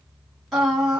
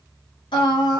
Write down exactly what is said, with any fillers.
Uh,